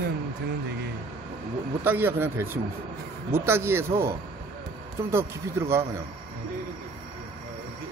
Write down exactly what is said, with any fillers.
되는 되게 뭐, 못따기야 그냥 되지 뭐. 못따기에서 좀 더 깊이 들어가 그냥.